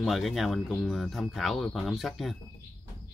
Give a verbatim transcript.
Mời cả nhà mình cùng tham khảo phần âm sắc nha.